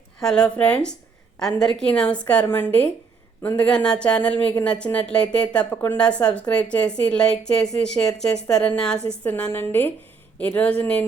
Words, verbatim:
Hello friends, అందరికీ నమస్కారం అండి. ముందుగా నా ఛానల్ మీకు నచ్చినట్లయితే తప్పకుండా సబ్స్క్రైబ్ చేసి లైక్ చేసి షేర్ చేస్తారని ఆశిస్తున్నానండి. ఈరోజు నేను